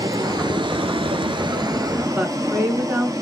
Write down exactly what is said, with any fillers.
But pray without